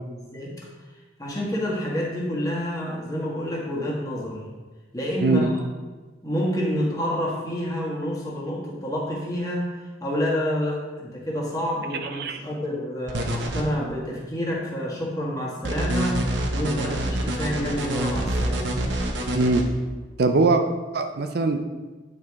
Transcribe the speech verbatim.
فاهم إزاي؟ فعشان كده الحاجات دي كلّها زي ما باقول لك وجهات نظر، لا إمّا إمم. ممكن نتقرّب فيها ونوصل لنقطة تلاقي فيها، أو لا، لا، لا، لأ، أنت كده صعب وأنا مش قادر أقتنع بتفكيرك، فشكرًا مع السلامة، وأنت مش نافعني منّي ولا مع السلامة. إمم. طب هو مثلًا